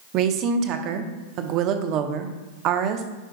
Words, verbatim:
Racine Tucker, Aguila Glover, Ara